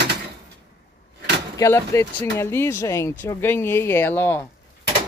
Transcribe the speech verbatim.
Aquela pretinha ali, gente, eu ganhei ela, ó.